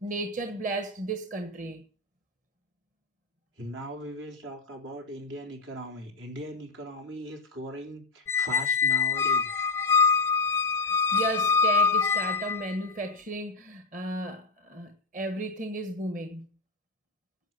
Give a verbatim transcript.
Nature blessed this country. Now we will talk about Indian economy. Indian economy is growing fast nowadays. Yes, tech, startup, manufacturing, uh, uh, everything is booming.